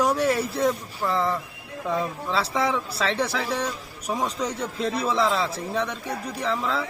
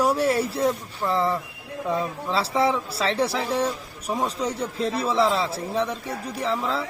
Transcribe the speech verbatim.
তবে এই যে রাস্তার সাইডে সাইডে সমস্ত এই যে ফেরিওয়ালারা আছে, ইনাদেরকে যদি আমরা